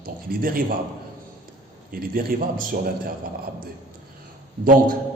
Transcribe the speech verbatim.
Donc il est dérivable. Il est dérivable sur l'intervalle A B. Donc